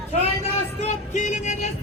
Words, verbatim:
China, stop killing and